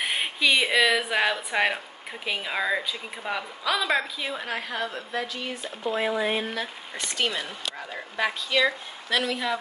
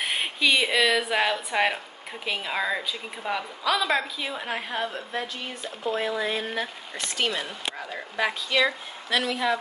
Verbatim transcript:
He is outside cooking our chicken kebabs on the barbecue, and I have veggies boiling, or steaming rather, back here. Then we have